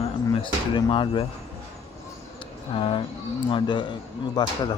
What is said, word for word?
মেসিরে মারবে আর আমাদের বাচ্চাটা